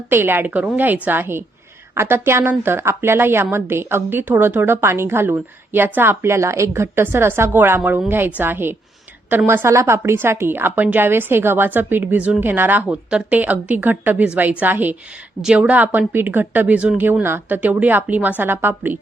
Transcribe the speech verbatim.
तेल ऍड करून घ्यायचं आहे। आता त्यानंतर आपल्याला यामध्ये अगदी थोडं थोडं पाणी घालून याचा आपल्याला एक घट्टसर असा गोळा मळून घ्यायचा आहे। तर मसाला पापडीसाठी आपण ज्यावेळेस हे गव्हाचं पीठ भिजून घेणार आहोत तर ते अगदी घट्ट भिजवायचं आहे। जेवढं आपण पीठ घट्ट भिजून घेऊ ना तर तेवढी आपली मसाला पापडी